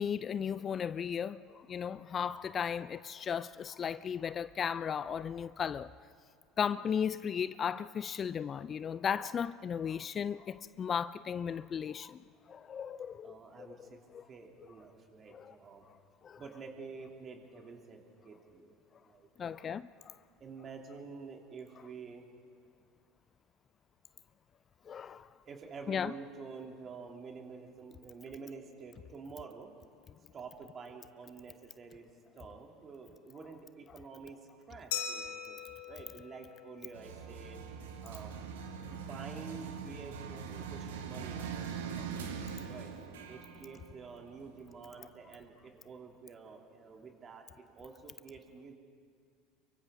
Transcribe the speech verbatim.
need a new phone every year. You know, half the time it's just a slightly better camera or a new color. Companies create artificial demand. You know, that's not innovation, it's marketing manipulation. Uh, I would say fair enough, right? Um, but let me play devil's advocate here. Like, Okay. imagine if we, if Yeah. everyone turned uh, minimalism, uh, minimalist uh, tomorrow, stopped buying unnecessary stuff, uh, wouldn't economies crash? Uh, right? Like earlier, I said, uh, buying really uh, pushes money into the economy, right? It creates uh, new demands, and it all uh, uh, with that it also creates new